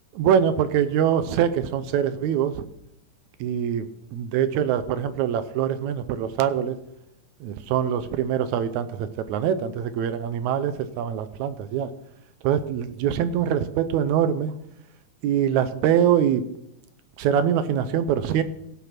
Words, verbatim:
Bueno, porque yo sé que son seres vivos y de hecho, las- por ejemplo, las flores menos, pero los árboles eh, son los primeros habitantes de este planeta. Antes de que hubieran animales estaban las plantas ya. Entonces yo siento un respeto enorme y las veo y será mi imaginación, pero sí,